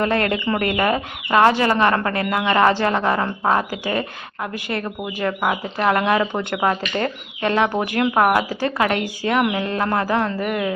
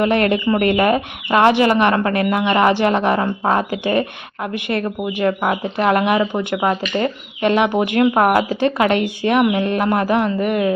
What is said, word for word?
எல்லாம் எடுக்க முடியல. ராஜ அலங்காரம் பண்ணியிருந்தாங்க. ராஜ அலங்காரம் பார்த்துட்டு அபிஷேக பூஜை பார்த்துட்டு அலங்கார பூஜை பார்த்துட்டு எல்லா பூஜையும் பார்த்துட்டு கடைசியாக மெல்லமாக தான் வந்து